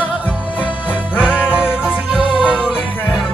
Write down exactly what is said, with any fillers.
(no speech)